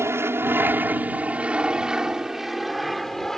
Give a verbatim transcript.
(no speech)